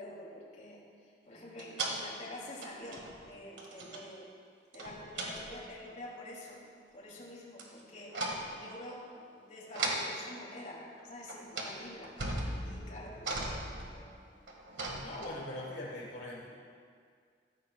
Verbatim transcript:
Porque, por ejemplo, Inglaterra se salió de, de, de la Comunidad Europea por eso, por eso mismo, porque el euro de Estados Unidos es una moneda, ¿sabes? Sin la libra. Y claro. Bueno, pero fíjate, por ejemplo,